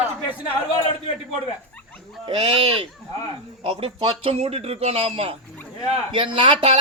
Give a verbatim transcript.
பேசினா அருவாள் எடுத்து வெட்டி போடுவேன். ஏய் அப்படி பச்சை மூடிட்டு இருக்கோம் நாம என் நாட்டால